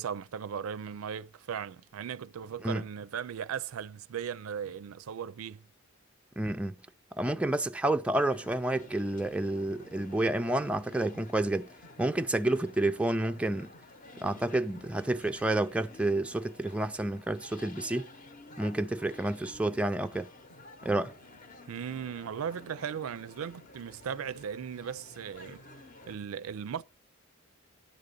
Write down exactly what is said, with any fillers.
او محتاج ابقى قريب من المايك فعلا، مع اني كنت بفكر امم ان فاهم هي اسهل نسبيا ان إن اصور بيه. امم ممكن بس تحاول تقرب شويه مايك ال ال البويا ام واحد، اعتقد هيكون كويس جدا. ممكن تسجله في التليفون، ممكن اعتقد هتفرق شويه لو كارت صوت التليفون احسن من كارت صوت البي سي، ممكن تفرق كمان في الصوت يعني او كده. ايه رايك؟ امم والله فكره حلوه، انا نسبيا كنت مستبعد لان بس ال- المقطع